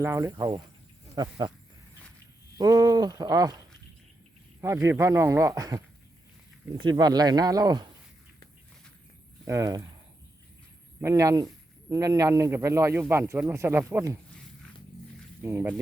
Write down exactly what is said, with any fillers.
ลาวเลยเขาโอ้เอาพาพี่พาน้องเลาะที่บ้านไรหน้าเราเออมันยันมันยันหนึ่งก็ไปรออยู่บ้านสวนวัชรพลอืมบัด